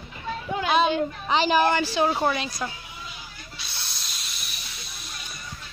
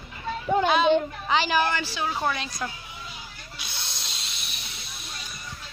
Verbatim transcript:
Don't end um, it. I know, I'm still recording, so.